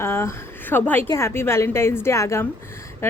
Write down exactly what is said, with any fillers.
সবাইকে happy Valentine's day আগাম।